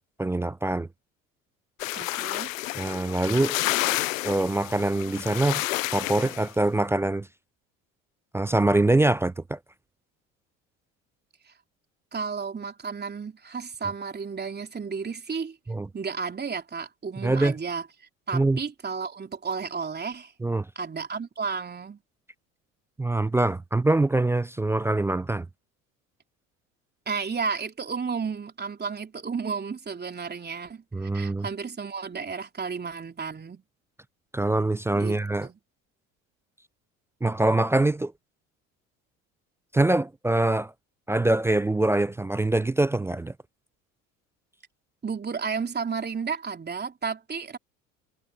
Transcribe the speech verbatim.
Penginapan. Mhm. Nah, lalu, eee, makanan di sana favorit atau makanan, eee, Samarindanya apa tuh, Kak? Kalau makanan khas Samarindanya sendiri sih, Hmm. nggak ada ya, Kak, Nggak umum ada? aja. Hmm. Tapi kalau untuk oleh-oleh, Hmm. ada amplang. Wah, amplang. Amplang bukannya semua Kalimantan? Eh, iya, itu umum. Amplang itu umum sebenarnya. Hmm. Hampir semua daerah Kalimantan. Kalau misalnya Gitu. ma kalau makan itu sana, eee, ada kayak bubur ayam Samarinda gitu atau nggak ada? Bubur ayam Samarinda ada, tapi